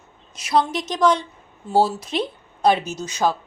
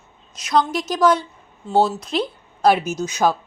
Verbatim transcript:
সঙ্গে কেবল মন্ত্রী আর বিদূষক।